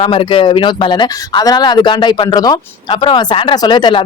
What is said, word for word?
இருக்கு வினோத் மேலன்னு, அதனால அது காண்டாய் பண்றதும். அப்புறம் சாண்ட்ரா சொல்லவே தெரியல